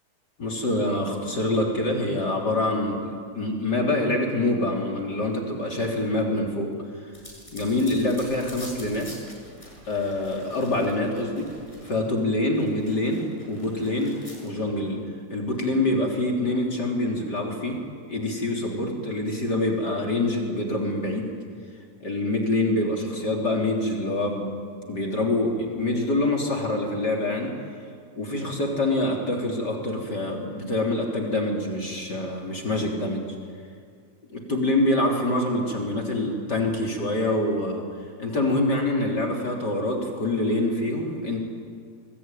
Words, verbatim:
بص، اختصر لك كده، هي عبارة عن م- مابا، هي لعبة موبا عموما، اللي هو انت بتبقى شايف الماب من فوق. جميل. اللعبة فيها خمس لينات، آه، أربع لينات قصدي. فيها توب لين وميد لين وبوت لين وجونجل. البوت لين بيبقى فيه اتنين تشامبيونز بيلعبوا فيه، اي دي سي وسبورت. الاي دي سي ده بيبقى رينج، بيضرب من بعيد. الميد لين بيبقى شخصيات بقى ميج، اللي هو بيضربوا ميج، دول اللي هم الصحراء اللي في اللعبة يعني. وفي شخصيات تانية اتاكرز اكتر، فيها بتعمل اتاك دامج، مش مش ماجيك دامج. التوب لين بيلعب في معظم الشامبيونات التانكي شوية. وانت المهم يعني ان اللعبة فيها طورات في كل لين فيهم. انت